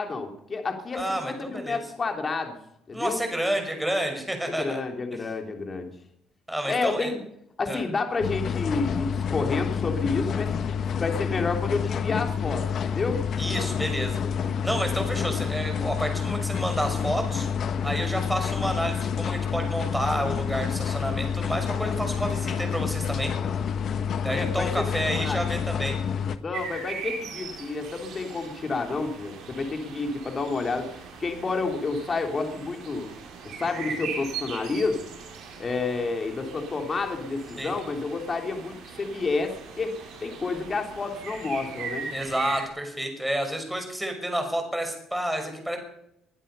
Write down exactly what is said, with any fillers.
Ah, não, porque aqui é ah, cinquenta mil metros quadrados. Entendeu? Nossa, é grande, é grande. É grande, é grande, é grande. Ah, mas é, então... tem, assim, é. dá pra gente ir correndo sobre isso, mas vai ser melhor quando eu te enviar as fotos, entendeu? Isso, beleza. Não, mas então fechou. Você, é, a partir do momento que você me mandar as fotos, aí eu já faço uma análise de como a gente pode montar o lugar de estacionamento e tudo mais. Qualquer coisa eu faço uma visita aí pra vocês também. Aí a gente toma um café aí e já vê também. Não, mas vai ter que vir sim, essa não tem como tirar não, tio. Você vai ter que ir aqui pra dar uma olhada. Porque embora eu, eu saia, eu gosto muito, eu saiba do seu profissionalismo é, e da sua tomada de decisão, sim. mas eu gostaria muito que você viesse, porque tem coisa que as fotos não mostram, né? Exato, perfeito. É, às vezes coisas que você vê na foto parece, pá, isso aqui parece...